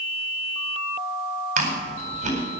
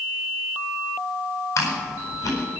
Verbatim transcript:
(no speech)